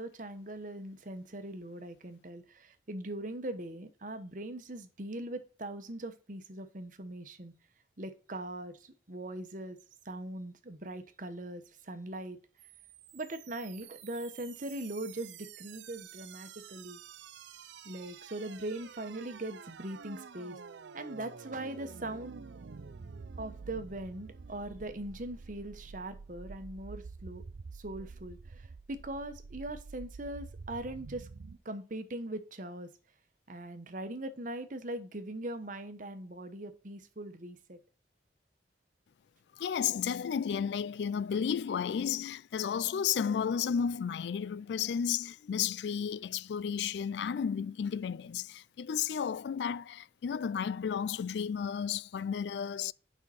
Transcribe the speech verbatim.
search angle and sensory load, I can tell. Like during the day, our brains just deal with thousands of pieces of information like cars, voices, sounds, bright colors, sunlight. But at night, the sensory load just decreases dramatically. Like, so the brain finally gets breathing space. And that's why the sound of the wind or the engine feels sharper and more slow, soulful because your senses aren't just competing with chores. And riding at night is like giving your mind and body a peaceful reset. Yes, definitely. And like, you know, belief wise, there's also a symbolism of night. It represents mystery, exploration, and in- independence. People say often that, you know, the night belongs to dreamers, wanderers,